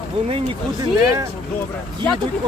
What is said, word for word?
Вони нікуди не їдуть.